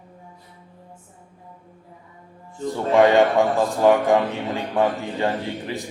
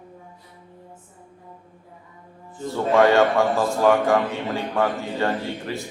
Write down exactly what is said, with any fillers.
supaya pantaslah kami menikmati janji Kristus